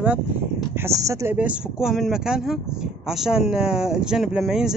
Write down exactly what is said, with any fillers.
شباب حساسات الاي بي اس فكوها من مكانها عشان الجنب لما ينزل